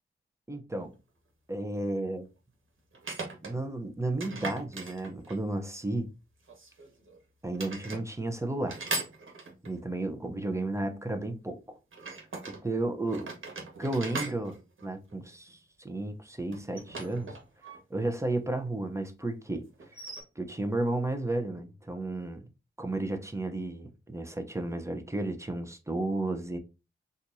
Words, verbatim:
Então, é, na, na minha idade, né, quando eu nasci, ainda a gente não tinha celular. E também o videogame na época era bem pouco. Então, eu, o que eu lembro, né, com uns cinco, seis, sete anos, eu já saía pra rua. Mas por quê? Porque eu tinha meu irmão mais velho, né? Então, como ele já tinha ali, né, sete anos mais velho que eu, ele tinha uns doze,